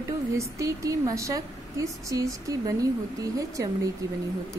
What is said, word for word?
भिस्ती की मशक किस चीज़ की बनी होती है? चमड़े की बनी होती है।